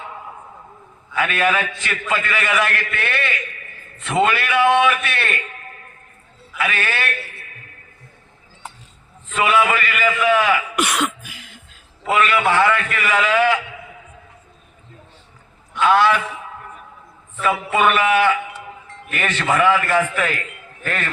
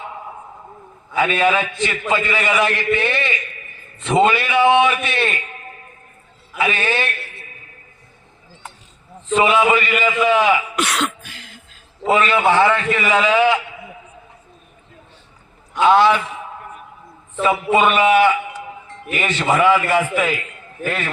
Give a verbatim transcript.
आणि याला चितपटीनं गदा घेते झोळी नावावरती. आणि एक सोलापूर जिल्ह्यातलं पोरग महाराष्ट्र झालं. आज संपूर्ण देशभरात गाजतंय. देश